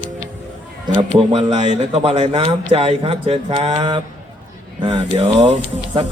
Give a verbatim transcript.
นะครับพวงมาลัยแล้วก็มาลัยน้ำใจครับเชิญครับอ่าเดี๋ยวสัก